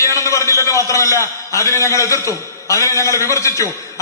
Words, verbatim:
ചെയ്യാനെന്ന് പറഞ്ഞില്ലെന്ന് മാത്രമല്ല അതിനെ ഞങ്ങൾ എതിർത്തു, അതിനെ ഞങ്ങൾ വിമർശിച്ചു.